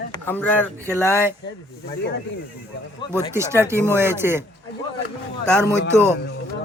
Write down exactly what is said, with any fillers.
আমরা খেলায় বত্রিশটা টিম হয়েছে, তার মধ্যে